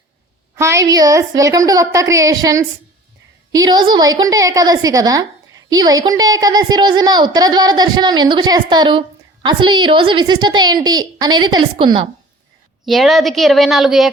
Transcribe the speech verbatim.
Hi viewers, welcome to వక్తా creations. ఈరోజు వైకుంఠ ఏకాదశి కదా. ఈ వైకుంఠ ఏకాదశి రోజున ఉత్తర ద్వార దర్శనం ఎందుకు చేస్తారు, అసలు ఈ రోజు విశిష్టత ఏంటి అనేది తెలుసుకుందాం. ఏడాదికి ఇరవై నాలుగు